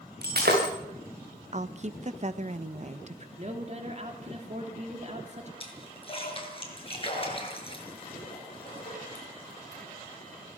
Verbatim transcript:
I'll keep the feather anyway. To... No better outfit afford to be without such a...